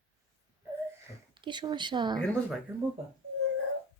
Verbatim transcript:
কি সমস্যা? এখানে বসবা, এখানে বসবা।